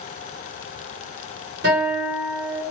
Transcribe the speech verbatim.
(no speech)